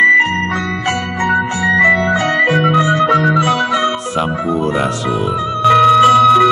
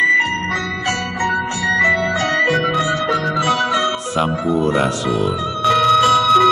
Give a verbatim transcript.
Sampurasun.